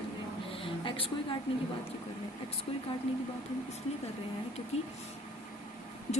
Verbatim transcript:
X square काटने की बात क्यों कर रहे हैं? एक्स स्क्वायर काटने की बात हम इसलिए कर रहे हैं क्योंकि